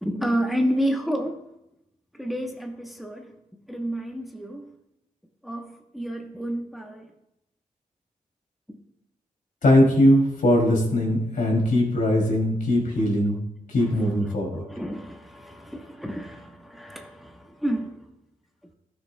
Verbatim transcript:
Uh, and we hope today's episode reminds you of your own power. Thank you for listening and keep rising, keep healing, keep moving forward. Hmm.